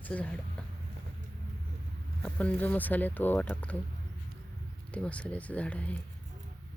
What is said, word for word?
झाड आपण जो मसाल्यात ओवा टाकतो ते मसाल्याचं झाड आहे.